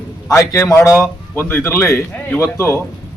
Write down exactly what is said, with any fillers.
ಆಯ್ಕೆ ಮಾಡೋ ಒಂದು ಇದರಲ್ಲಿ ಇವತ್ತು